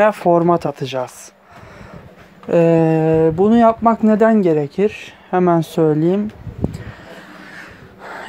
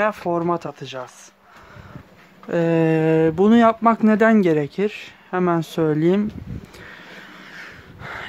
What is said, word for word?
format atacağız. Ee, bunu yapmak neden gerekir? Hemen söyleyeyim.